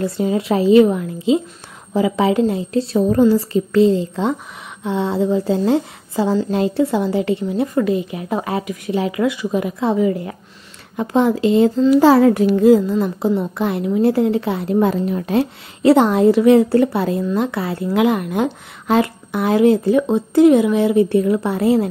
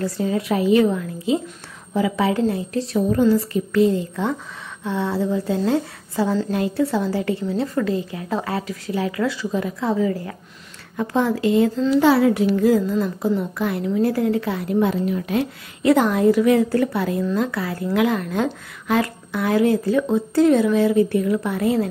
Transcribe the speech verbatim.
ഇങ്ങനെ ട്രൈ ചെയ്യുവാണെങ്കിൽ ഉറപ്പായിട്ട് നൈറ്റ് ചോറൊന്ന് സ്കിപ്പ് ചെയ്തേക്കുക. അതുപോലെ തന്നെ സെവൻ നൈറ്റ് സെവൻ തേർട്ടിക്ക് മുന്നേ ഫുഡ് കഴിക്കുക കേട്ടോ. ആർട്ടിഫിഷ്യലായിട്ടുള്ള ഷുഗറൊക്കെ അവോയ്ഡ് ചെയ്യുക. അപ്പോൾ അത് ഏതെന്താണ് ഡ്രിങ്ക് എന്ന് നമുക്ക് നോക്കാം. അതിന് മുന്നേ തന്നെ ഒരു കാര്യം പറഞ്ഞോട്ടെ. ഇത് ആയുർവേദത്തിൽ പറയുന്ന കാര്യങ്ങളാണ്. ആയുർവേദത്തിൽ ഒത്തിരി വേറെ വേറെ വിദ്യകൾ പറയുന്നുണ്ട്.